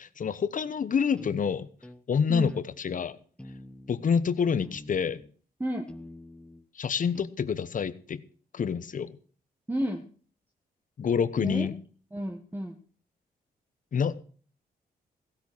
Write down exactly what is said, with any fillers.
その他のグループの女の子たちが僕のところに来て、うん、写真撮ってくださいって来るんですよ、うん、ご、ろくにん、うんうん、な